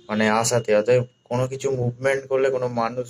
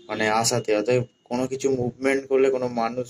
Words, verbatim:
মানে আসাতে, অতএব কোনো কিছু মুভমেন্ট করলে কোনো মানুষ